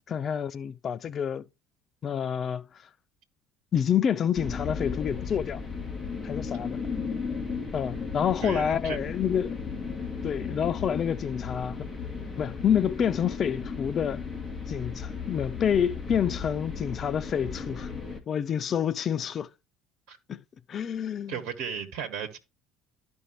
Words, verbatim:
看看把这个呃已经变成警察的匪徒给做掉，还是啥的。嗯，然后后来那个对，然后后来那个警察不是那个变成匪徒的警察，没有被变成警察的匪徒，我已经说不清楚了。这部电影太难